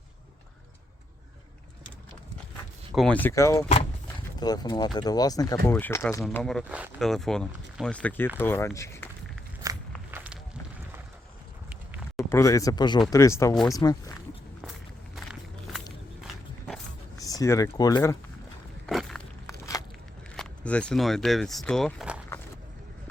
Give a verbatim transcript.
Кому цікаво, телефонувати до власника по вище вказаному номеру телефону. Ось такі тауранчики. Продається Peugeot триста вісім. Сірий колір. За ціною дев'ять сто.